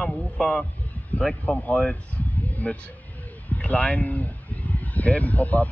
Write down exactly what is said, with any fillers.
Am Ufer, direkt vom Holz, mit kleinen gelben Pop-up